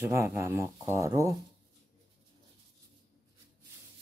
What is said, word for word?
Trvávamo koru.